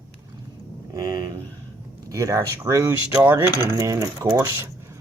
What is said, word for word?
and get our screws started, and then of course